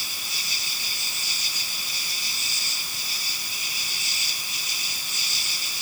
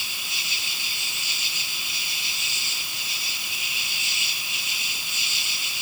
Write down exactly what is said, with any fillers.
(no speech)